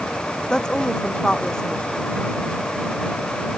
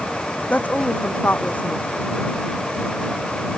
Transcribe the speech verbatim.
That's only from thoughtlessness.